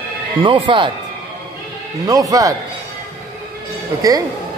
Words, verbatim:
No fat. No fat. Okay?